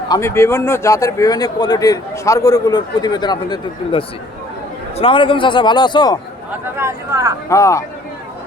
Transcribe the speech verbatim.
আমি বিভিন্ন জাতের বিভিন্ন কোয়ালিটির ষাঁড় গরুগুলোর প্রতিবেদন আপনাদের তুলে ধরছি। আসসালামু আলাইকুম চাচা, ভালো আছো? হ্যাঁ,